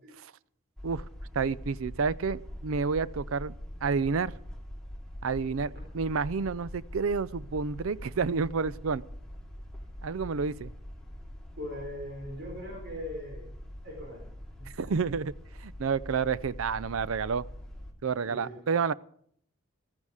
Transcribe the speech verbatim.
Uf, está difícil. ¿Sabes qué? Me voy a tocar adivinar. Adivinar. Me imagino, no sé, creo, supondré que salió en Forrest Gump. Algo me lo dice. Pues yo creo que es correcto. No, claro, es que ah, no me la regaló. Tuvo regalada. Sí. Entonces,